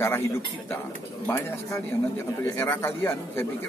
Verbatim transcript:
cara hidup kita banyak sekali yang nanti untuk era kalian saya pikir